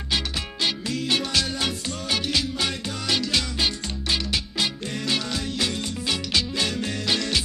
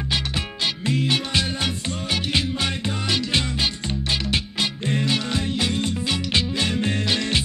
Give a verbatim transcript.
Meanwhile I'm smoking my ganja. Them I use, them L S